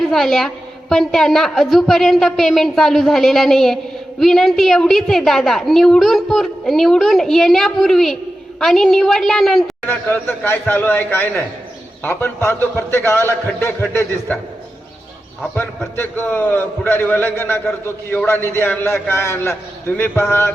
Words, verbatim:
झाल्या पण त्यांना अजूनपर्यंत पेमेंट चालू झालेला नाहीये. विनंती एवढीच आहे दादा, निवडून पूर निवडून येण्यापूर्वी आणि निवडल्यानंतर कळतं काय चालू आहे काय नाही. आपण पाहतो प्रत्येक गावाला खड्डे खड्डे दिसतात. आपण प्रत्येक पुढारी वलंगना करतो की एवढा निधी आणला काय आणला. तुम्ही पहा